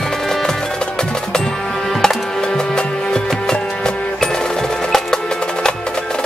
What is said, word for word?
(no speech)